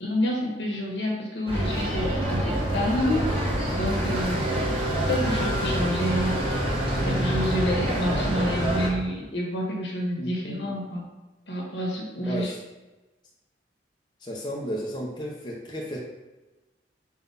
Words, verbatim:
L'ambiance un peu joviale parce que moi je suis assez calme, donc euh, c'est quelque chose qui changeait. Je vais marcher dans les rues et voir quelque chose de différent quoi, par rapport à ce où Ouais, je... ça semble, ça semble très fait, très fait.